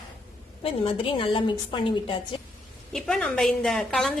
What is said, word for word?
இந்த மாதிரி நல்லா மிக்ஸ் பண்ணி விட்டாச்சு. இப்போ நம்ம இந்த கலந்து